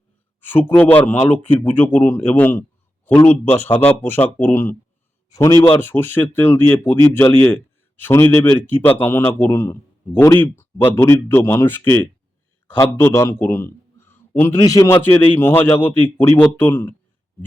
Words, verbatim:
শুক্রবার মা লক্ষ্মীর পুজো করুন এবং হলুদ বা সাদা পোশাক পরুন। শনিবার সর্ষের তেল দিয়ে প্রদীপ জ্বালিয়ে শনিদেবের কৃপা কামনা করুন। গরিব বা দরিদ্র মানুষকে খাদ্য দান করুন। উনত্রিশে মার্চের এই মহাজাগতিক পরিবর্তন